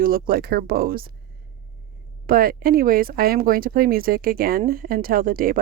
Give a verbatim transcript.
look like her bows. But anyways, I am going to play music again and tell the day by